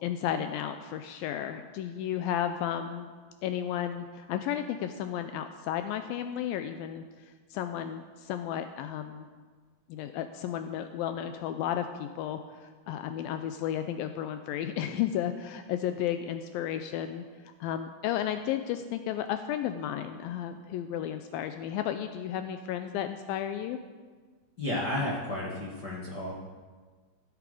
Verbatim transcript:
Inside and Out for sure. Do you have, um, anyone I'm trying to think of someone outside my family or even someone somewhat, um, you know, uh, someone kno well known to a lot of people. Uh, I mean, obviously, I think Oprah Winfrey is a is a big inspiration. Um, oh, and I did just think of a friend of mine, uh, who really inspires me. How about you? Do you have any friends that inspire you? Yeah, I have quite a few friends all